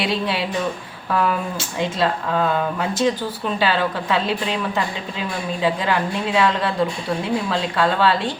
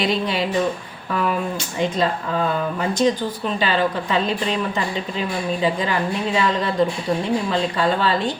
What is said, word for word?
Caring and ఇట్లా మంచిగా చూసుకుంటారు. ఒక తల్లి ప్రేమ తండ్రి ప్రేమ మీ దగ్గర అన్ని విధాలుగా దొరుకుతుంది. మిమ్మల్ని కలవాలి,